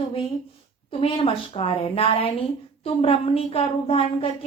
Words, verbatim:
तुम्हें नमस्कार है। नारायणी तुम ब्रह्मणी का रूप धारण करके